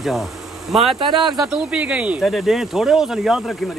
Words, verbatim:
माता राख सा तू पी गई तेरे दे थोड़े हो सन याद रखी मेरी